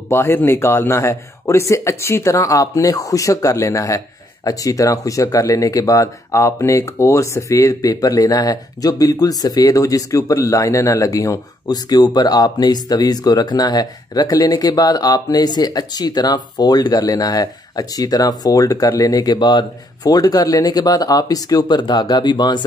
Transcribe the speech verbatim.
बाहर निकालना है और इसे अच्छी तरह आपने खुश्क कर लेना है। अच्छी तरह खुश्क कर लेने के बाद आपने एक और सफ़ेद पेपर लेना है जो बिल्कुल सफ़ेद हो, जिसके ऊपर लाइनें ना लगी हों। उसके ऊपर आपने इस तवीज़ को रखना है। रख लेने के बाद आपने इसे अच्छी तरह फोल्ड कर लेना है। अच्छी तरह फोल्ड कर लेने के बाद फोल्ड कर लेने के बाद आप इसके ऊपर धागा भी बांध